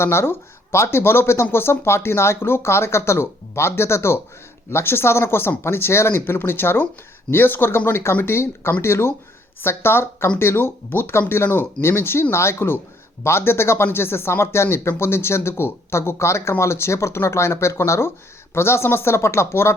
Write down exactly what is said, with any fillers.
అన్నారు. పార్టీ బలోపేతం కోసం పార్టీ నాయకులు కార్యకర్తలు బాధ్యతతో లక్ష్య సాధన కోసం పని చేయాలని పిలుపునిచ్చారు. నియోజకవర్గంలోని కమిటీ కమిటీలు సెక్టార్ కమిటీలు బూత్ కమిటీలను నియమించి నాయకులు బాధ్యతగా పనిచేసే సామర్థ్యాన్ని పెంపొందించేందుకు తగు కార్యక్రమాలు చేపడుతున్నట్లు ఆయన పేర్కొన్నారు. ప్రజా సమస్యల పట్ల పోరాటం